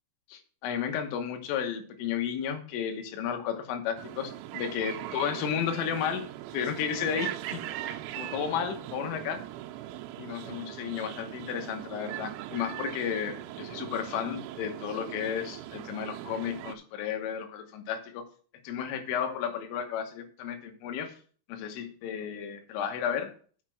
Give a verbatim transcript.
A mí me encantó mucho el pequeño guiño que le hicieron a los Cuatro Fantásticos, de que todo en su mundo salió mal, tuvieron que irse de ahí, como todo mal, vámonos de acá. Y me gustó mucho ese guiño, bastante interesante, la verdad. Y más porque yo soy súper fan de todo lo que es el tema de los cómics, con los superhéroes, de los Cuatro Fantásticos. Estoy muy hypeado por la película que va a salir justamente en junio. No sé si te, te lo vas a ir a ver.